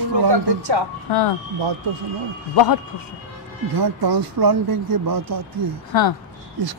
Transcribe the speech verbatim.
हाँ बात तो सुनो, बहुत खुश हूँ। जहाँ ट्रांसप्लांटिंग की बात आती है, हाँ इसका